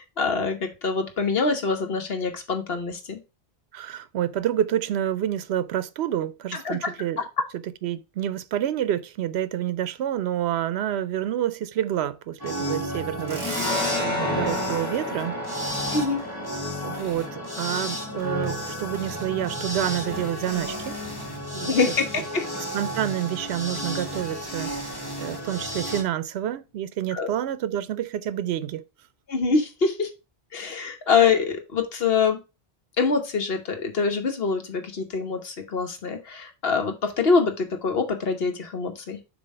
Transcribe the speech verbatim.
А, как-то вот поменялось у вас отношение к спонтанности? Ой, подруга точно вынесла простуду. Кажется, там чуть ли всё-таки не воспаление легких, нет, до этого не дошло, но она вернулась и слегла после этого северного, э, короткого ветра. Мгм. Вот, а, э, что вынесла я, что да, надо делать заначки. Вот. К спонтанным вещам нужно готовиться, э, в том числе финансово. Если нет Класс. плана, то должны быть хотя бы деньги. Мгм. А, э, вот, э, эмоции же это это же вызвало у тебя какие-то эмоции классные. А вот повторила бы ты такой опыт ради этих эмоций?